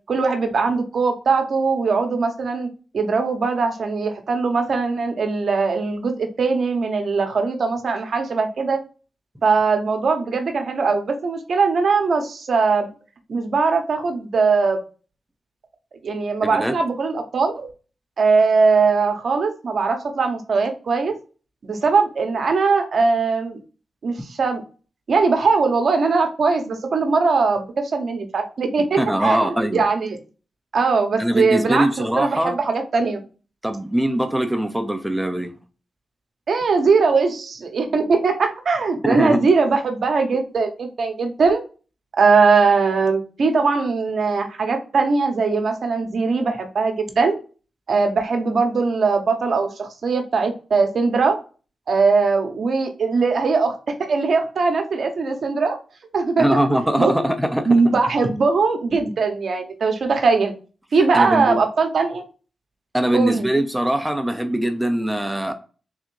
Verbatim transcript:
كل واحد بيبقى عنده القوة بتاعته، ويقعدوا مثلا يضربوا بعض عشان يحتلوا مثلا ال- الجزء التاني من الخريطة مثلا، حاجة شبه كده. فالموضوع بجد كان حلو قوي، بس المشكلة ان انا مش مش بعرف اخد، يعني ما بعرفش العب ايفنات. بكل الابطال آه خالص. ما بعرفش اطلع مستويات كويس بسبب ان انا آه مش، يعني بحاول والله ان انا العب كويس، بس كل مره بتفشل مني مش عارفه ليه. اه ايوه. يعني اه انا بس بالنسبه لي بالعكس، بس انا بحب بصراحه، حاجات تانية. طب مين بطلك المفضل في اللعبه دي؟ ايه زيرة وش يعني. انا زيرة بحبها جدا جدا جدا. آه في طبعا حاجات تانية زي مثلا زيري بحبها جدا. آه بحب برضو البطل او الشخصية بتاعت سندرا، آه واللي هي اخت اللي هي اختها نفس الاسم ده سندرا. بص، بحبهم جدا يعني انت مش متخيل. في بقى انا بالنسبه ابطال تانية. انا بالنسبه قول. لي بصراحه انا بحب جدا